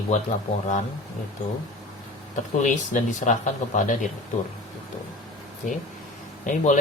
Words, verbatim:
buat laporan itu tertulis dan diserahkan kepada direktur gitu. Oke. Ini boleh